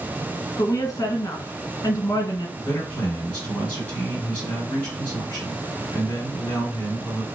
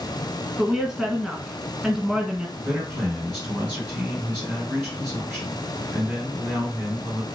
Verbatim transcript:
But we have said enough, and more than enough. A better plan is to ascertain his average consumption, and then allow him a little